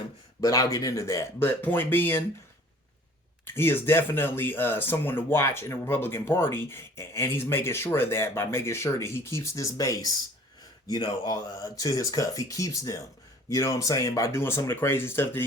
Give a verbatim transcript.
but I'll get into that. But point being, he is definitely uh, someone to watch in the Republican Party, and he's making sure of that by making sure that he keeps this base, you know, uh, to his cuff. He keeps them, you know what I'm saying, by doing some of the crazy stuff that he